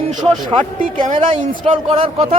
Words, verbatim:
তিনশো ষাটটি camera install করার কথা